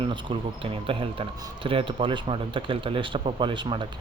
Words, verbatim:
ನಾನು ಸ್ಕೂಲ್ಗೆ ಹೋಗ್ತೀನಿ ಅಂತ ಹೇಳ್ತಾನೆ. ಸರಿ ಆಯಿತು ಪಾಲಿಷ್ ಮಾಡು ಅಂತ ಕೇಳ್ತಾಳೆ. ಎಷ್ಟಪ್ಪ ಪಾಲಿಷ್ ಮಾಡೋಕ್ಕೆ?